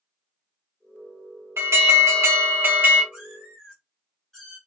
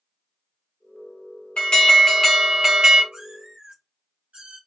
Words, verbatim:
(no speech)